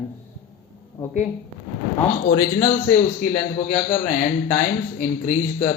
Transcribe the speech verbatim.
okay, हम original से उसकी लेंथ को क्या कर रहे हैं, n टाइम्स इंक्रीज कर